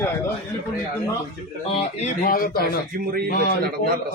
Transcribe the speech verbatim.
ഇപ്പോൾ നിൽക്കുന്ന ഈ ഭാഗത്താണ്